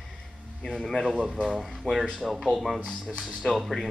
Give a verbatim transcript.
You know, in the middle of uh, winter still, cold months, this is still a pretty